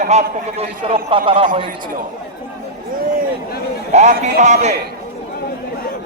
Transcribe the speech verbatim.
হাত থেকে দেশকে রক্ষা করা হয়েছিল। একইভাবে